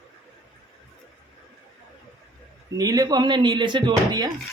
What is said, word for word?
नीले को हमने नीले से जोड़ दिया।